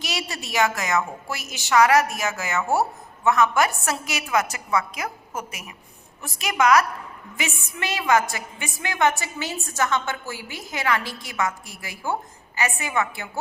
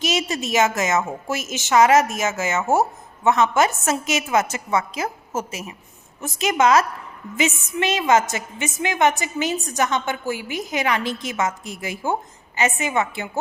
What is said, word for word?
संकेत दिया गया हो, कोई इशारा दिया गया हो, वहाँ पर संकेतवाचक वाक्य होते हैं। उसके बाद विस्मयवाचक, विस्मयवाचक मीन्स जहाँ पर कोई भी हैरानी की बात की गई हो, ऐसे वाक्यों को